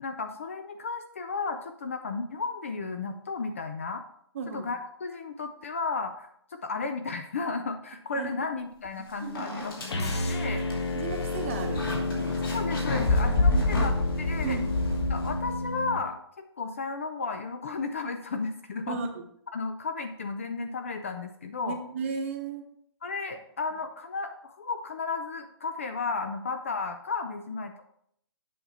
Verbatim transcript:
なんかそれに関しては、ちょっとなんか日本でいう納豆みたいな、ちょっとはいはい。外国人にとっては、ちょっとあれみたいな、これで何みたいな感じの味がするので、味の癖がある感じですか？そうですそうです。味の癖があって、うん。私は結構さやの方は喜んで食べてたんですけど、はい。あのカフェ行っても全然食べれたんですけへど、え。あれ、あの、かなほぼ必ずカフェは、あの、バターかベジマイト